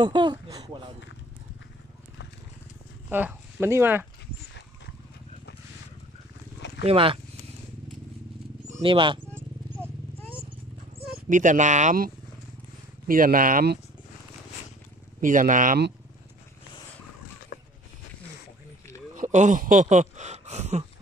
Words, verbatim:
กลัวเราดิเออมันนี่มานี่มานี่มามีแต่น้ำมีแต่น้ำมีแต่น้ำโอ้